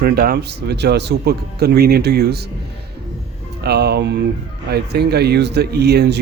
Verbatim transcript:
print amps which are super convenient to use. um, I think I used the E N G